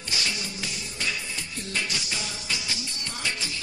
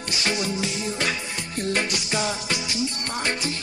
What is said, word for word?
Showing you, you let the stars to my